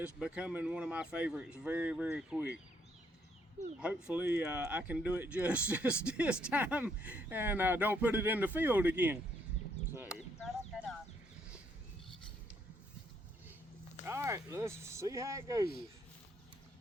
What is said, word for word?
It's becoming one of my favorites very, very quick. Hopefully uh, I can do it justice this time and uh, don't put it in the field again. So. All right, let's see how it goes.